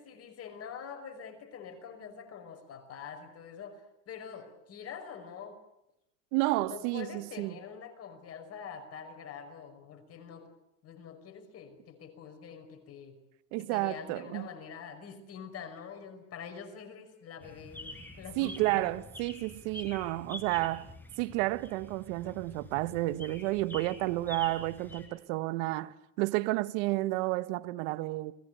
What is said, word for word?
Sí dicen, no, pues hay que tener confianza con los papás y todo eso, pero quieras o no, No, no sí, sí, puedes tener sí. una confianza a tal grado porque no, pues no quieres que, que te juzguen, que te, que te vean de una Exacto. manera distinta, ¿no? Ellos- para ellos eres la bebé, la Sí, claro, niña. sí, sí, sí, no, o sea, sí, claro que tengan confianza con mis papás de decirles, oye, voy a tal lugar, voy con tal persona, lo estoy conociendo, es la primera vez.